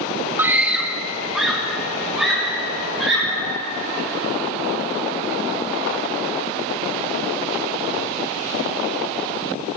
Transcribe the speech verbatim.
(no speech)